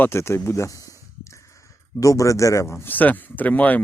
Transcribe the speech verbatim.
Та й буде добре дерева. Все, тримаємо.